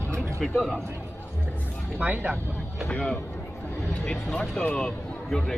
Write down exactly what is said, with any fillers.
Bitter, huh? Mild, actually. Yeah. It's not uh, your regular.